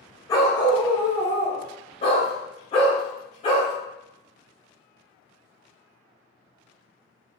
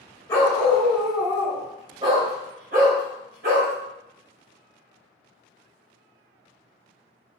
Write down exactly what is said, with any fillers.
(no speech)